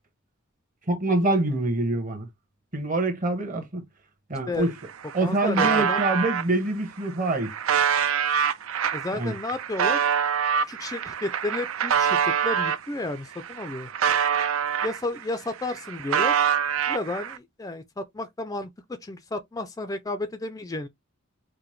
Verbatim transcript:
sokmazlar gibi geliyor bana. Çünkü o rekabet aslında yani işte, o, o tarz bir rekabet belli bir sınıfa ait. E zaten evet. Ne yapıyorlar? Küçük şirketleri hep büyük şirketler yüklüyor yani satın alıyor. Ya, ya satarsın diyorlar ya da hani yani satmak da mantıklı çünkü satmazsan rekabet edemeyeceğin